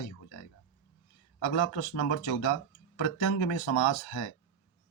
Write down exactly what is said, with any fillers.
ही हो जाएगा। अगला प्रश्न नंबर चौदह, प्रत्यंग में समास है